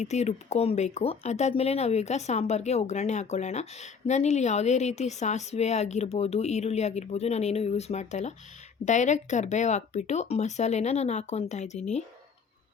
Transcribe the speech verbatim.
ರೀತಿ ರುಬ್ಕೊಬೇಕು. ಅದಾದಮೇಲೆ ನಾವೀಗ ಸಾಂಬಾರಿಗೆ ಒಗ್ಗರಣೆ ಹಾಕ್ಕೊಳ್ಳೋಣ. ನಾನಿಲ್ಲಿ ಯಾವುದೇ ರೀತಿ ಸಾಸಿವೆ ಆಗಿರ್ಬೋದು, ಈರುಳ್ಳಿ ಆಗಿರ್ಬೋದು ನಾನೇನು ಯೂಸ್ ಮಾಡ್ತಾಯಿಲ್ಲ. ಡೈರೆಕ್ಟ್ ಕರಿಬೇವು ಹಾಕ್ಬಿಟ್ಟು ಮಸಾಲೆನ ನಾನು ಹಾಕ್ಕೊತಾ ಇದ್ದೀನಿ.